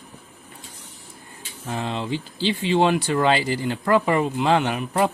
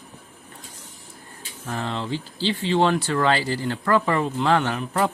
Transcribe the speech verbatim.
Uh, we, if you want to write it in a proper manner, proper